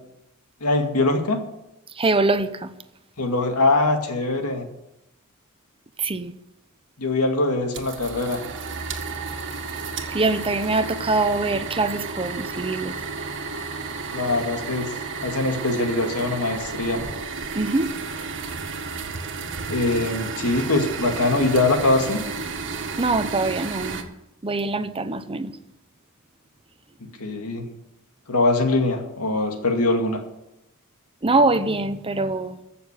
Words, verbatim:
Ay, ¿biológica? Geológica. Geolo- Ah, chévere. Sí. Yo vi algo de eso en la carrera. Sí, a mí también me ha tocado ver clases con civiles. La verdad es que es- hacen especialización o maestría. Ujú. Eh, sí, pues bacano. ¿Y ya la acabaste? No, todavía no. Voy en la mitad más o menos. Ok. ¿Pero vas en línea o has perdido alguna? No voy bien, pero